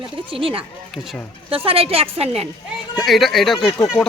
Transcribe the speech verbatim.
তোকে চিনি না। আচ্ছা তো স্যার এটা অ্যাকশন নেন। এটা এটা